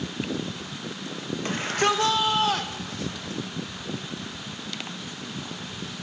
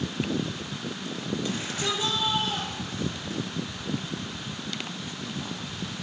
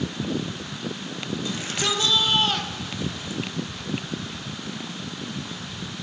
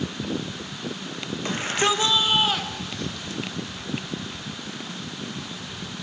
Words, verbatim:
Come on!